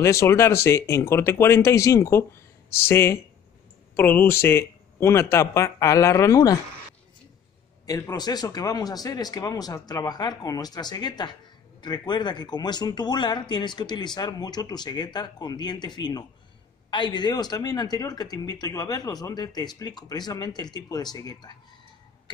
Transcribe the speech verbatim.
De soldarse en corte cuarenta y cinco se produce una tapa a la ranura. El proceso que vamos a hacer es que vamos a trabajar con nuestra cegueta. Recuerda que como es un tubular tienes que utilizar mucho tu cegueta con diente fino. Hay videos también anterior que te invito yo a verlos donde te explico precisamente el tipo de cegueta.